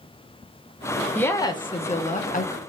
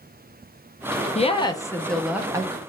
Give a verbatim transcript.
Yes, said Bill. I